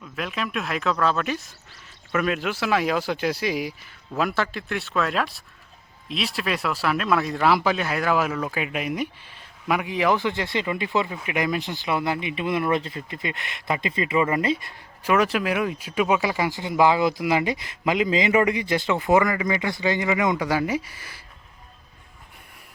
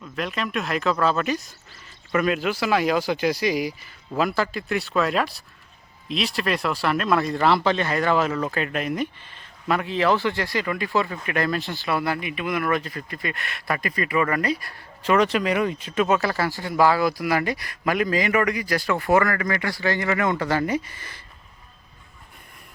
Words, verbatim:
Welcome to హైకో properties. ఇప్పుడు మీరు చూస్తున్న ఈ హౌస్ వచ్చేసి one thirty three square yards east face house అండి. మనకి ఇది రాంపల్లి హైదరాబాద్లో లొకేటెడ్ అయింది. మనకి ఈ హౌస్ వచ్చేసి ట్వంటీ ఫోర్ ఫిఫ్టీ డైమెన్షన్స్లో ఉందండి. ఇంటి ముందు రోజు fifty fee thirty feet road అండి. చూడొచ్చు మీరు, ఈ చుట్టుపక్కల కన్స్ట్రక్షన్ బాగా అవుతుందండి. మళ్ళీ మెయిన్ రోడ్కి జస్ట్ ఒక ఫోర్ హండ్రెడ్ మీటర్స్ రేంజ్లోనే ఉంటుందండి.